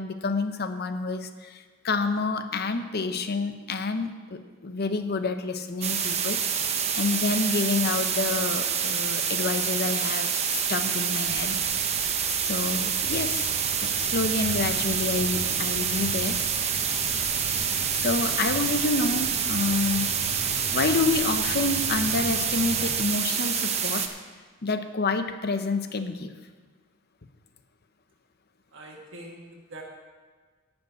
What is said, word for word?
becoming someone who is calmer and patient and very good at listening people and then giving out the uh, advices I have stuck in my head. So yes, slowly and gradually I will, I will be there. So I wanted to know, um, why do we often underestimate the emotional support that quiet presence can give? I think that